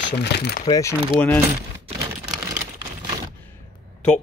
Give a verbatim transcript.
some compression going in. Top